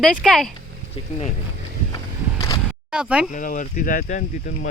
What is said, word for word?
देश काय आपण आपल्याला वरती जायचं आणि तिथून